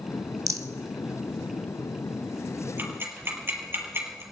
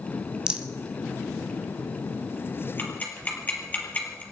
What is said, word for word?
(no speech)